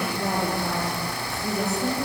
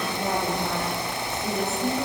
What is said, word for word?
Robin Hart.